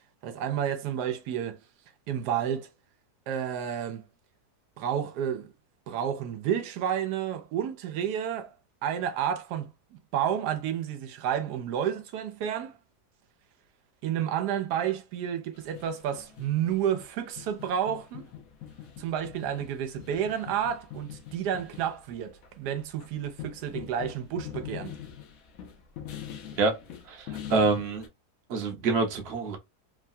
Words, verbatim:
Das heißt, einmal jetzt zum Beispiel im Wald äh, brauch, äh, brauchen Wildschweine und Rehe eine Art von Baum, an dem sie sich reiben, um Läuse zu entfernen. In einem anderen Beispiel gibt es etwas, was nur Füchse brauchen, zum Beispiel eine gewisse Bärenart, und die dann knapp wird, wenn zu viele Füchse den gleichen Busch begehren. Ja, ähm, also genau zur Kon